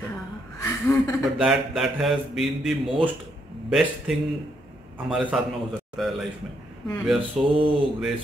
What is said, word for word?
But that that has been the most best thing हमारे साथ में हो सकता है लाइफ में. We are so grace